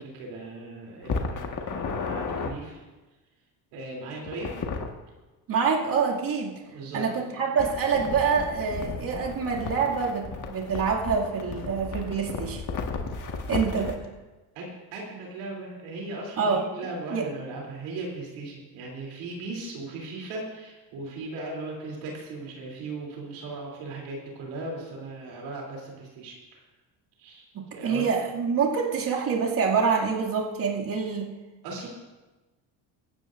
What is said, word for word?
كده معاك بريف آه، معايا بريف. معاك اه اكيد. انا بالظبط. كنت حابه اسالك بقى، آه، ايه اجمد لعبه بت- بتلعبها في ال- في البلاي ستيشن انت بقى؟ أج... اجمد لعبه هي اصلا هي اه لعبه واحده انا يا- بلعبها، هي بلاي ستيشن. يعني في بيس وفي فيفا وفي بقى اللي هو كريس تاكسي ومش عارف ايه وفي مصارعه وفي الحاجات دي كلها، بس انا بلعب بس بلاي ستيشن. أوكي. أقول- هي ممكن تشرح لي بس عباره عن ايه بالظبط؟ يعني ايه ال... اصلا